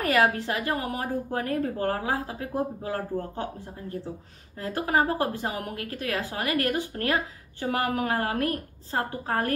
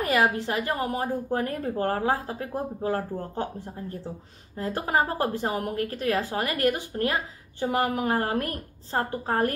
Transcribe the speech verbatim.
ya bisa aja ngomong aduh gue nih bipolar lah, tapi gue bipolar dua kok, misalkan gitu. Nah itu kenapa kok bisa ngomong kayak gitu ya, soalnya dia tuh sebenarnya cuma mengalami satu kali